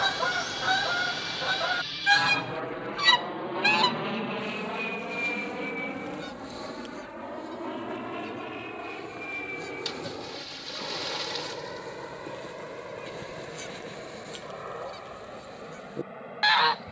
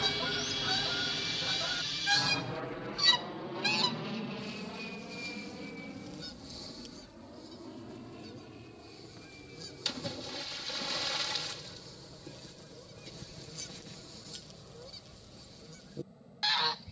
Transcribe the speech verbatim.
(no speech)